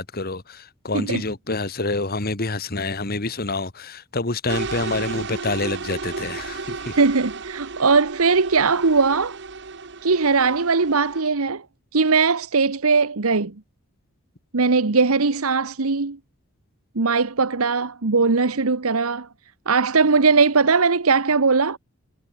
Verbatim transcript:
बात करो, कौन सी जोक पे हंस रहे हो, हमें भी हंसना है, हमें भी सुनाओ। तब उस टाइम पे हमारे मुंह पे ताले लग जाते थे। और फिर क्या हुआ कि हैरानी वाली बात यह है कि मैं स्टेज पे गई, मैंने गहरी सांस ली, माइक पकड़ा, बोलना शुरू करा। आज तक मुझे नहीं पता मैंने क्या क्या बोला,